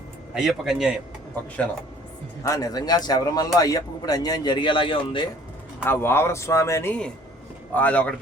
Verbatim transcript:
అయ్యప్పకి అన్యాయం ఒక క్షణం. నిజంగా శబరిమలలో అయ్యప్పకి ఇప్పుడు అన్యాయం జరిగేలాగే ఉంది. ఆ వావర స్వామి అని అది ఒకటి